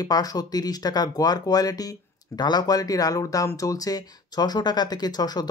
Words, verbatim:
পাঁচশো তিরিশ টাকা গোয়ার কোয়ালিটি। ডালা কোয়ালিটির আলুর দাম চলছে ছশো টাকা থেকে ছশো